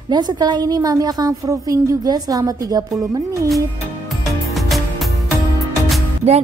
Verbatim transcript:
Dan setelah ini Mami akan proofing juga selama tiga puluh menit. Dan